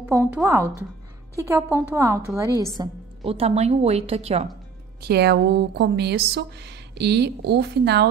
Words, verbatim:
ponto alto. O que que é o ponto alto, Larissa? O tamanho oito aqui, ó, que é o começo e o final